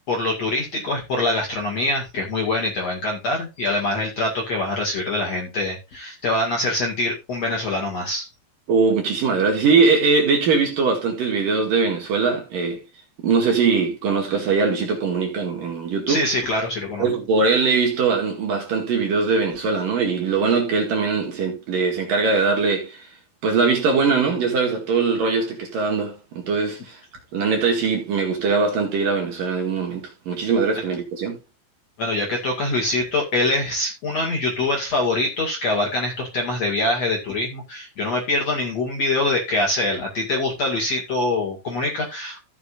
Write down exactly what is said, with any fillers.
Por lo turístico, es por la gastronomía, que es muy buena y te va a encantar, y además el trato que vas a recibir de la gente, te van a hacer sentir un venezolano más. Oh, muchísimas gracias. Sí, eh, eh, de hecho he visto bastantes videos de Venezuela. Eh, no sé si conozcas ahí a Luisito Comunica en, en Sí, YouTube. sí, claro, sí lo Pues conozco. por él he visto ba- bastantes videos de Venezuela, ¿no? Y lo bueno que él también se, le, se encarga de darle, pues la vista buena, ¿no? Ya sabes, a todo el rollo este que está dando. Entonces, la neta sí me gustaría bastante ir a Venezuela en algún momento. Muchísimas gracias por la invitación. Bueno, ya que tocas Luisito, él es uno de mis youtubers favoritos que abarcan estos temas de viaje, de turismo. Yo no me pierdo ningún video de que hace él. ¿A ti te gusta Luisito Comunica?